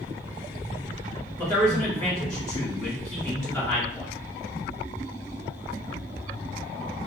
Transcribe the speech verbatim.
But there is an advantage, too, in keeping to the high point.